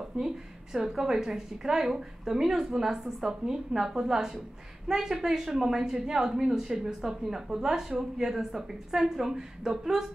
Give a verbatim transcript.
stopni w środkowej części kraju do minus dwunastu stopni na Podlasiu. W najcieplejszym momencie dnia od minus siedmiu stopni na Podlasiu, jeden stopień w centrum, do plus